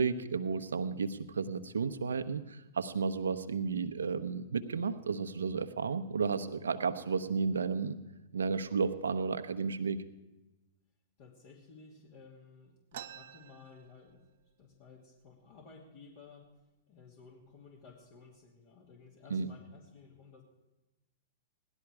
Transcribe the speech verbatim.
wo es darum geht, so Präsentationen zu halten. Hast du mal sowas irgendwie ähm, mitgemacht? Also hast du da so Erfahrung? Oder hast, gab es sowas nie in deinem, in deiner Schullaufbahn oder akademischen Weg? Tatsächlich, ähm, ich hatte mal, ja, das war jetzt vom Arbeitgeber, äh, so ein Kommunikationsseminar. Da ging es erstmal in Mhm. erster Linie darum, dass